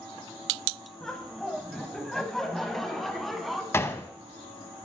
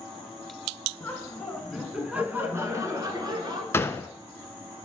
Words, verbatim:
(no speech)